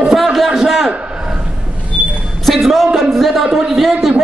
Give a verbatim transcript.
Faire de l'argent. C'est du monde, comme disait tantôt Olivier, des fois